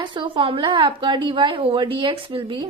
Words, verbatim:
So formula है आपका dy over dx will be